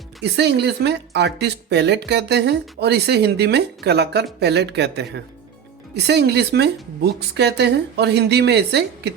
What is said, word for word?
इसे इंग्लिश में artist palette कहते हैं और इसे हिंदी में कलाकार पैलेट कहते हैं। इसे इंग्लिश में बुक्स कहते हैं और हिंदी में इसे